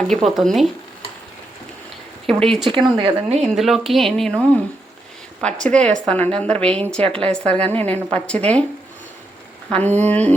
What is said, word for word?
తగ్గిపోతుంది. ఇప్పుడు ఈ చికెన్ ఉంది కదండి, ఇందులోకి నేను పచ్చిదే వేస్తానండి. అందరు వేయించి అట్లా వేస్తారు, కానీ నేను పచ్చిదే అన్ని